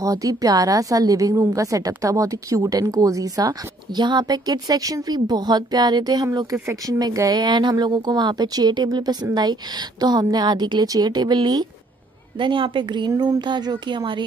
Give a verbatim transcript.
बहुत ही प्यारा सा लिविंग रूम का सेटअप था, बहुत ही क्यूट एंड कोजी सा। यहाँ पे किड्स सेक्शन भी बहुत प्यारे थे। हम लोग किड्स सेक्शन में गए एंड हम लोगों को वहाँ पे चेयर टेबल पसंद आई तो हमने आदि के लिए चेयर टेबल ली। देन यहाँ पे ग्रीन रूम था जो कि हमारी